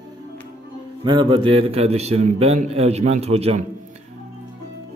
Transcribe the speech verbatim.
Merhaba değerli kardeşlerim, ben Ercüment Hocam.